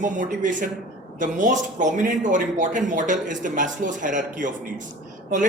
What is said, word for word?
motivation, the most prominent or important model is the Maslow's hierarchy of needs. Now, let's